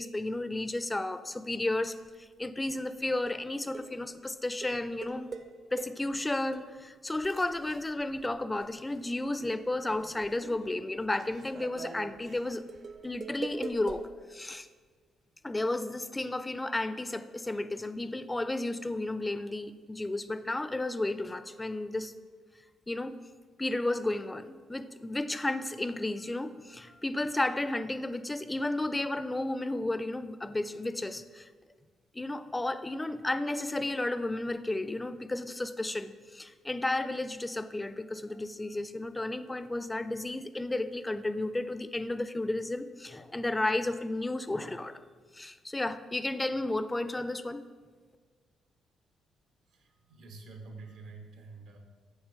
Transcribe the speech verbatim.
you know religious uh, superiors, increase in the fear, any sort of you know superstition, you know persecution, social consequences. When we talk about this, you know Jews, lepers, outsiders were blamed. You know back in time there was anti there was literally in Europe there was this thing of you know anti-Semitism. People always used to you know blame the Jews, but now it was way too much when this you know period was going on. Which witch hunts increased. You know people started hunting the witches, even though there were no women who were you know a bitch, witches. You know all you know unnecessary, a lot of women were killed you know because of the suspicion. Entire village disappeared because of the diseases. You know turning point was that disease indirectly contributed to the end of the feudalism and the rise of a new social order. So yeah, you can tell me more points on this one. Yes, you are completely right. And uh,